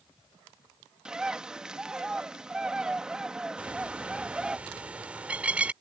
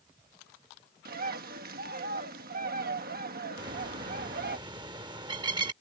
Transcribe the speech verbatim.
(no speech)